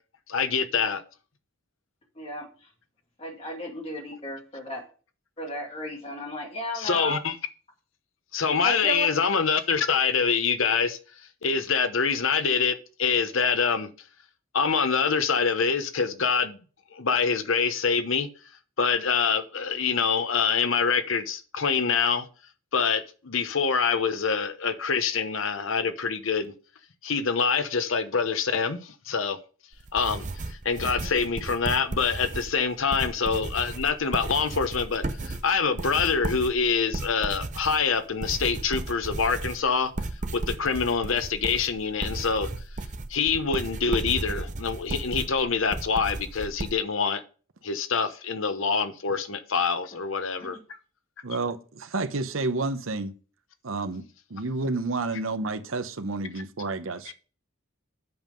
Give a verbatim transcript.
I get that. Yeah, I, I didn't do it either for that for that reason. I'm like, yeah. No. So, so my thing is, I'm on the other side of it. You guys, is that the reason I did it is that um, I'm on the other side of it is because God, by His grace, saved me. But uh, you know, uh, and my record's clean now. But before I was a, a Christian, I, I had a pretty good heathen life, just like Brother Sam. So, um, and God saved me from that. But at the same time, so uh, nothing about law enforcement, but I have a brother who is uh, high up in the state troopers of Arkansas with the criminal investigation unit. And so he wouldn't do it either. And he told me that's why, because he didn't want his stuff in the law enforcement files or whatever. Well, I can say one thing. Um, you wouldn't want to know my testimony before I got